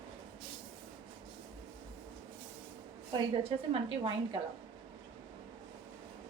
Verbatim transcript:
So ఇది వచ్చేసి మనకి వైన్ కలర్.